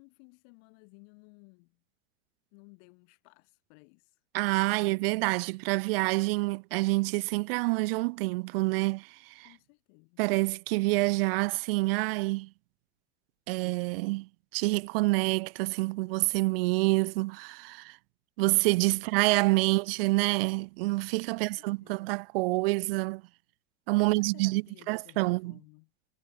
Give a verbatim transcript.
um fim de semanazinho não, não deu um espaço para isso. Ah, é verdade. Para viagem a gente sempre arranja um tempo, né? Com certeza. Parece que viajar assim, ai, é, te reconecta assim com você mesmo. Você distrai a mente, né? Não fica Com pensando certeza. tanta coisa. É um É uma momento de terapia, de certa distração. forma.